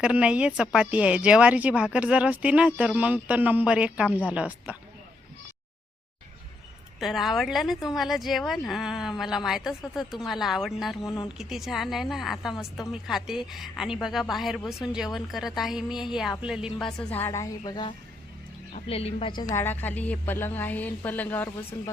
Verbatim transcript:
भाकर नाही आहे, चपाती आहे. ज्वारीची भाकर जर असती ना तर मग तर नंबर एक काम झालं असतं. तर आवडलं ना तुम्हाला जेवण? मला माहीतच होतं तुम्हाला आवडणार म्हणून. किती छान आहे ना. आता मस्त मी खाते आणि बघा बाहेर बसून जेवण करत आहे मी. हे आपलं लिंबाचं झाड आहे बघा. आपल्या लिंबाच्या झाडाखाली हे पलंग आहे. पलंगावर बसून